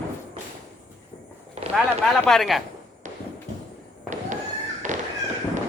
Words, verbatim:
மேலே மேலே பாருங்க.